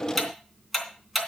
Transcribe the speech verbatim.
(no speech)